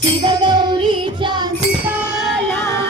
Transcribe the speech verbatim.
शिवगौरीच्या